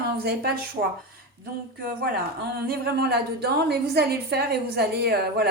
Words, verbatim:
hein, vous n'avez pas le choix. Donc euh, voilà, on est vraiment là-dedans, mais vous allez le faire et vous allez, euh, voilà.